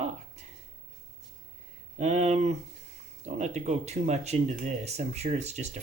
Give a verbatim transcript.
locked. Um, don't have to go too much into this. I'm sure it's just a